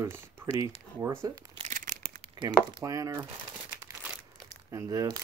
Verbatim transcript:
It was pretty worth it. Came with the planner and this.